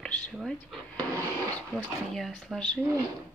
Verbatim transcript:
прошивать. То есть просто я сложила